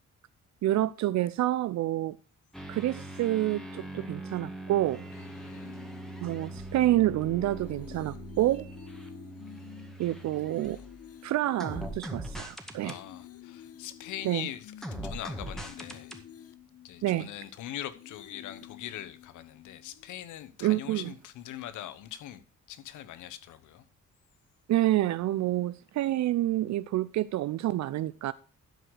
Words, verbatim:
유럽 쪽에서 뭐 그리스 쪽도 괜찮았고 뭐 스페인 론다도 괜찮았고 그리고 프라하도 좋았어요. 네. 아, 스페인이 네. 저는 안 가봤는데 이제 네. 저는 동유럽 쪽이랑 독일을 가봤는데 스페인은 다녀오신 음, 음. 분들마다 엄청 칭찬을 많이 하시더라고요. 네, 어, 뭐 스페인이 볼 게 또 엄청 많으니까